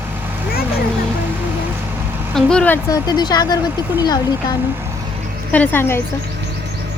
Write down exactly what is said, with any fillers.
आणि गुरुवारचं त्या दिवशी अगरबत्ती कुणी लावली इथं आणून? खरं सांगायचं